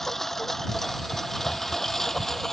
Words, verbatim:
(no speech)